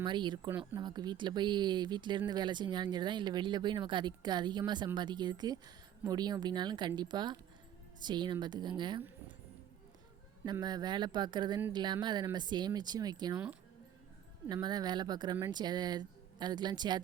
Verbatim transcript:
மாதிரி இருக்கணும். நமக்கு வீட்டில் போய் வீட்டிலேருந்து வேலை செஞ்சாலும் சரி தான், இல்லை வெளியில் போய் நமக்கு அதிக அதிகமாக சம்பாதிக்கிறதுக்கு முடியும் அப்படின்னாலும் கண்டிப்பாக செய்யணும். பார்த்துக்கோங்க, நம்ம வேலை பார்க்குறதுன்னு இல்லாமல் அதை நம்ம சேமிச்சும் வைக்கணும். நம்ம தான் வேலை பார்க்குறோமேன்னு சே அதுக்கெலாம் சேர்த்து